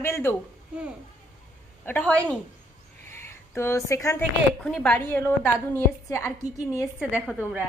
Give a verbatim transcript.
বেলদৌ ওটা হয়নি তো সেখান থেকে এক্ষুনি বাড়ি এলো দাদু নিয়ে এসছে আর কি কি নিয়ে এসছে দেখো তোমরা